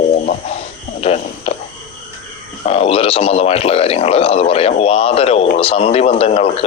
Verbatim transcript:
മൂന്ന് രണ്ട് ഉദര സംബന്ധമായിട്ടുള്ള കാര്യങ്ങൾ അത് പറയാം. വാതരോഗങ്ങൾ, സന്ധിബന്ധങ്ങൾക്ക്